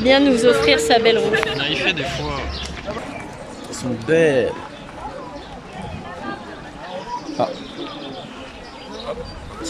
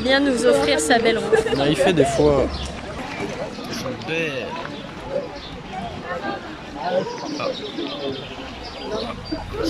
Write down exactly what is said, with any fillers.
vient nous offrir sa belle roue. On a y fait des fois. Elles sont belles. Ah.